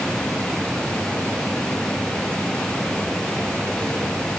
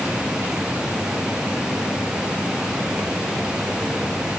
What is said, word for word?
(no speech)